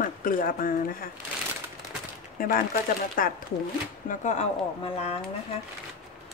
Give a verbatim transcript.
หมักเกลือมานะคะแม่บ้านก็จะมาตัดถุงแล้วก็เอาออกมาล้างนะคะ